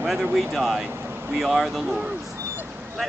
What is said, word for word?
Whether we die, we are the Lord's.